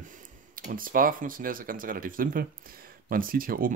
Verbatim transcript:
Und zwar funktioniert das Ganze relativ simpel. Man zieht hier oben